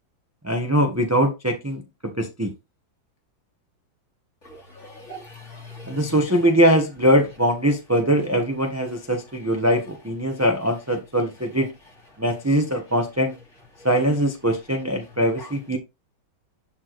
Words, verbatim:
uh, you know, without checking capacity. And the social media has blurred boundaries further. Everyone has access to your life. Opinions are unsolicited. Messages are constant. Silence is questioned, and privacy feels